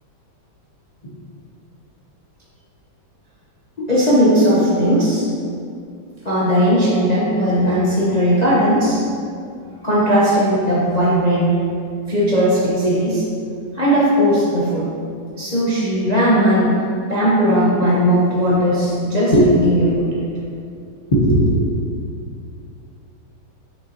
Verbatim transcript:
It's a mix of things. Uh, the ancient temple and scenery gardens, contrasting with the vibrant, futuristic cities, and of course the food. Sushi, ramen, tempura, my mouth waters just thinking about it.